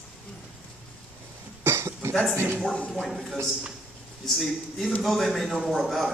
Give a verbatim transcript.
But that's the important point, because, you see, even though they may know more about it,